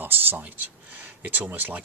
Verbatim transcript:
site. It's almost like